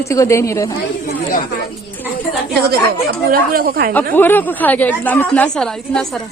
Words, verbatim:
किसी को दे नहीं रहे पूरा पूरा को खाएगा पूरा को खाएगा एकदम इतना सारा इतना सारा